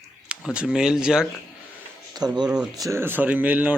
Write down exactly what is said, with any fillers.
হচ্ছে mail Jack, তারপর হচ্ছে সরি মেল না